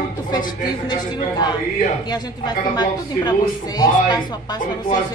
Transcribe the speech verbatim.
muito festivo neste lugar. E a gente vai filmar tudo pra vocês, passo a passo, pra vocês